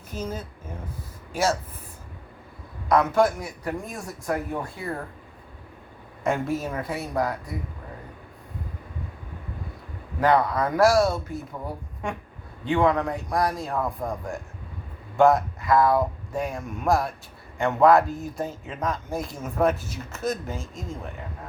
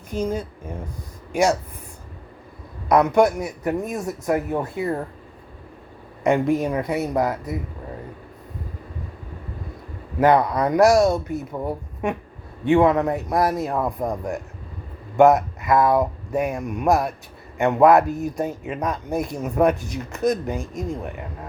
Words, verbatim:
making it. Yes. Yes. I'm putting it to music so you'll hear and be entertained by it too, right? Now, I know, people, you want to make money off of it. But how damn much? And why do you think you're not making as much as you could make anyway?